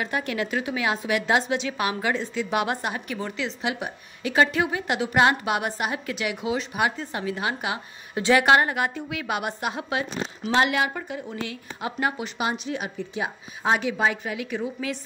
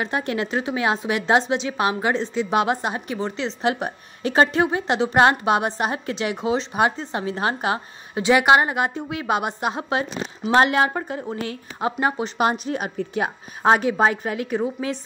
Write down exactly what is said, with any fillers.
के नेतृत्व में आज सुबह दस बजे पामगढ़ स्थित बाबा साहब की मूर्ति स्थल पर इकट्ठे हुए। तदुपरांत बाबा साहब के जय घोष, भारतीय संविधान का जयकारा लगाते हुए बाबा साहब पर माल्यार्पण कर उन्हें अपना पुष्पांजलि अर्पित किया। आगे बाइक रैली के रूप में